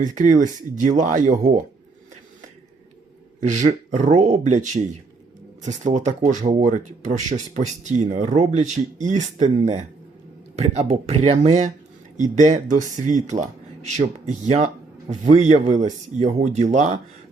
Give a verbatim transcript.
відкрились діла Його. Ж роблячий, це слово також говорить про щось постійно, роблячий істинне або пряме йде до світла, щоб я виявились Його діла,